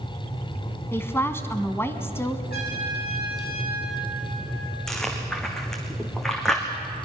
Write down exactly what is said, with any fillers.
They flashed on the white still.